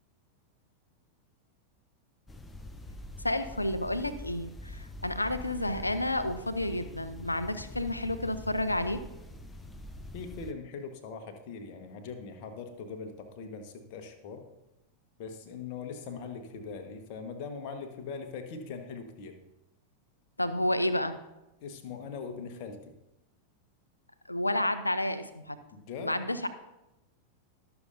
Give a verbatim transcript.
سألت كوني بقول لك ايه، انا قاعده زهقانه وفاضيه جدا، ما عندكش فيلم حلو كده اتفرج عليه؟ في فيلم حلو بصراحة كثير يعني عجبني، حضرته قبل تقريبا ست أشهر. بس إنه لسه معلق في بالي، فما دامه معلق في بالي فأكيد كان حلو كثير. طب هو ايه بقى؟ اسمه أنا وابن خالتي. ولا عدى عليا اسمه حتى. ما جد؟ عداش.